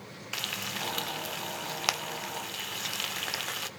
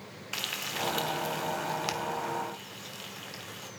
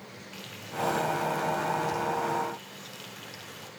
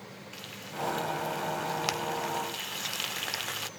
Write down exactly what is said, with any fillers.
(no speech)